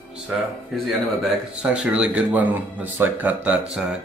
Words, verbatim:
So here's the end of my bag. It's actually a really good one. It's like got that uh,